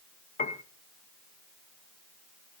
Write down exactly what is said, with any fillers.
(no speech)